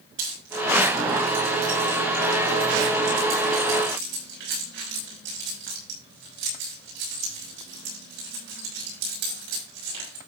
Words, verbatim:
(no speech)